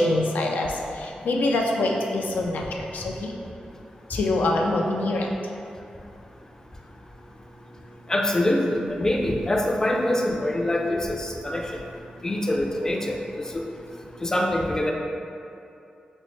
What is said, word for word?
inside us. Maybe that's why it feels so natural so to uh, be near it. Absolutely, and maybe that's the final lesson where life gives us connection to each other, to nature, to, so- to something together.